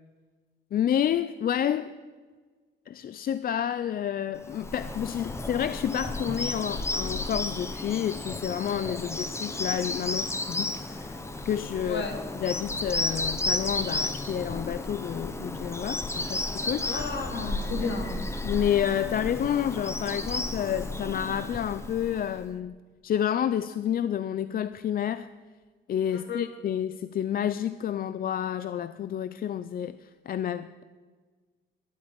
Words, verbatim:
Mais ouais, je je sais pas, heu, mmh, pa je c'est vrai que je suis pas retournée en en Corse depuis et puis c'est vraiment un de mes objectifs là, maintenant que je Ouais. j'habite, heu, pas loin, bah, je peux y aller en bateau de d'où je viens là, donc ça c'est cool. Ah! Trop bien. Mais heu, tu as raison, genre par exemple, heu, ça m'a rappelé un peu, hem, j'ai vraiment des souvenirs de mon école primaire et Mmh mh. c'était c'était magique comme endroit, genre la cour de récré, on faisait elle m'a